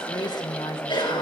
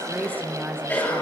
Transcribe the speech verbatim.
Sim, sim,